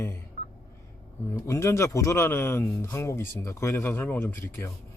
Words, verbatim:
운전자 보조라는 항목이 있습니다. 그거에 대해서 설명을 좀 드릴게요.